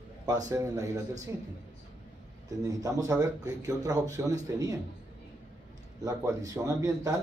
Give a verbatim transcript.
pasen en las islas del Sinti. Entonces necesitamos saber qué, qué otras opciones tenían. La coalición ambiental